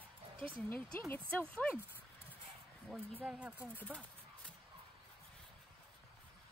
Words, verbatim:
There's a new thing. It's so fun. Well, you gotta have fun with the ball.